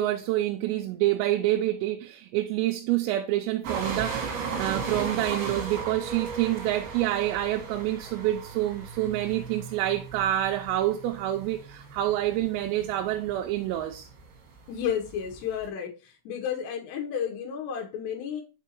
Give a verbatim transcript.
also increase day by day, but it, it leads to separation from the uh, from the in-laws, because she thinks that ki I I am coming so with so so many things like car, house, so how we how I will manage our lo- in-laws. Yes, yes, you are right. Because and and uh, you know what, many